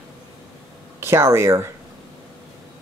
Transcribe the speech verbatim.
carrier